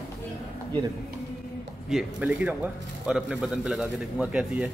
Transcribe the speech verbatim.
ये देखो, ये मैं लेके जाऊंगा और अपने बदन पे लगा के देखूंगा कैसी है।